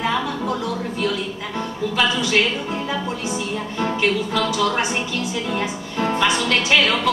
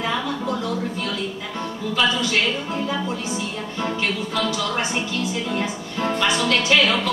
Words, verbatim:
Dama color violeta, un patrullero de la policía que busca un chorro hace quince días. Pasa un lechero con